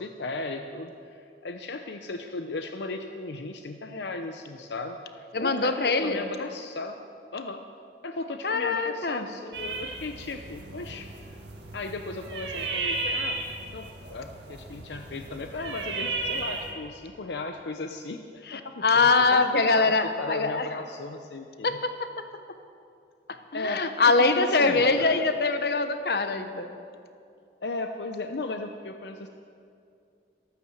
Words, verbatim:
Pois é, eu ele tinha Pix, eu, tipo, eu acho que eu mandei tipo uns vinte, trinta reais, assim, sabe? Você E o mandou cara pra voltou a me ele? abraçar. Aham. Ele voltou, tipo, a me abraçar, Caraca! assim. Eu fiquei tipo, oxe. Aí depois eu conversei com ele, falei, ah, não, é, acho que ele tinha feito também. Eu falei, ah, mas eu dei, sei lá, tipo, cinco reais, coisa assim. Ah, porque a galera. O a cara me ga- abraçou, não sei o quê. É, Além da assim, cerveja, ainda teve o negócio do cara ainda. é, pois é. Não, mas eu, eu penso assim,